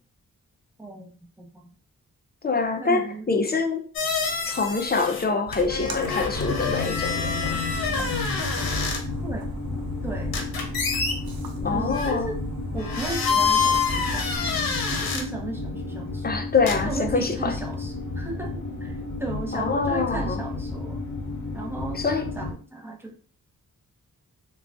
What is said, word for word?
哦，好吧。对啊，但你是从小就很喜欢看书的那一种人对对，吗？哦，但是我不会喜欢走学校，经常会想去上学，啊，对啊，谁会所以我会自己喜欢？看小说。对，我小时候就会看哦，小说，然后所以长大就